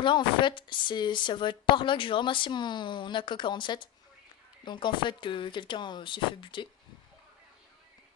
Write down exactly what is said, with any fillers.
là en fait c'est ça va être par là que je vais ramasser mon A K quarante-sept. Donc en fait que quelqu'un euh, s'est fait buter.